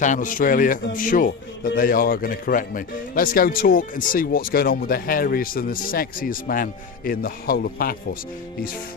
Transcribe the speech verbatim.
Down Australia, I'm sure that they are going to correct me. Let's go talk and see what's going on with the hairiest and the sexiest man in the whole of Paphos. He's